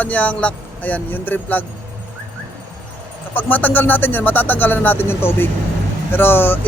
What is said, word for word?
Kanyang lock, ayan, yung drain plug. Kapag matanggal natin yan, matatanggalan na natin yung tubig. Pero